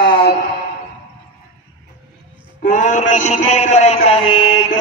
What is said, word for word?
पूर्ण शिथिल करायचं आहे.